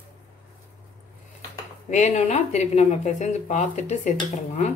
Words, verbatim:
வேணும்னா திருப்பி நம்ம பிசைஞ்சு பார்த்துட்டு சேர்த்துக்கலாம்.